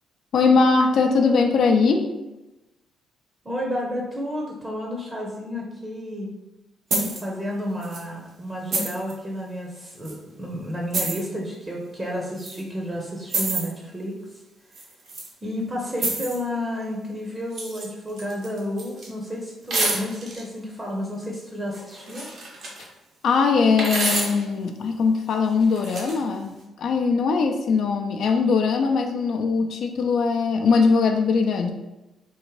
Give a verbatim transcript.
Oi, Marta, tudo bem por aí? Oi, Bárbara, tudo? Tomando um chazinho aqui, fazendo uma, uma geral aqui na, minhas, na minha lista de que eu quero assistir, que eu já assisti na Netflix. E passei pela incrível Advogada U, não sei se tu, não sei se é assim que fala, mas não sei se tu já assistiu. Ai, é. Ai, como que fala? É um dorama? Ai, não é esse nome. É um dorama, mas o, no- o título é Uma Advogada Brilhante.